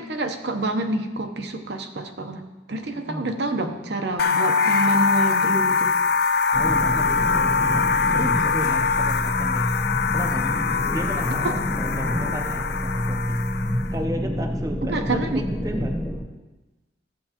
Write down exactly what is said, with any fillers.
Kakak suka banget nih kopi, suka suka suka banget. Berarti Kakak udah tahu dong cara buat yang manual brew gitu. Oh, banget itu. Sering sering pakai pakai. Kenapa? Dia penasaran kalau kamu tanya sama kopi. Kali aja tak suka. Nah, karena nih